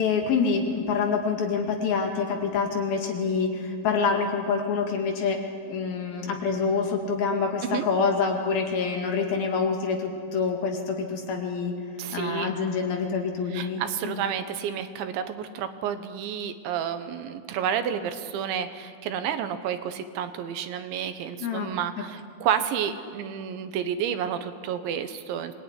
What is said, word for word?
E quindi, parlando appunto di empatia, ti è capitato invece di parlarne con qualcuno che invece, mhmm, ha preso sottogamba questa Mh-mh. cosa, oppure che non riteneva utile tutto questo che tu stavi, uhm, Sì. aggiungendo alle tue abitudini? Assolutamente sì, mi è capitato purtroppo di, uhm, trovare delle persone che non erano poi così tanto vicine a me, che Ah, insomma, capi quasi, mhmm, deridevano tutto questo.